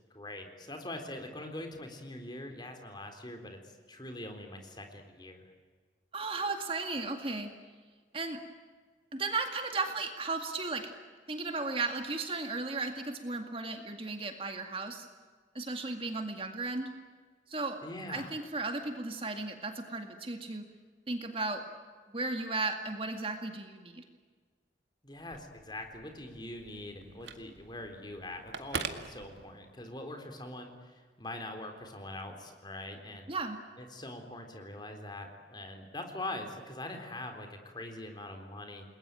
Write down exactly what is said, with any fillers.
Great. So that's why I say, like, when I'm going to my senior year, yeah, it's my last year, but it's truly only my second year. Oh, how exciting. Okay. And then that kind of definitely helps too, like thinking about where you're at. Like you starting earlier, I think it's more important you're doing it by your house, especially being on the younger end. So I Yeah. think for other people deciding it, that's a part of it too, to think about where are you at and what exactly do you need. Yes, exactly. What do you need and what do you, where are you at? That's also so important because what works for someone might not work for someone else, right? And Yeah. it's so important to realize that. And that's wise because I didn't have like a crazy amount of money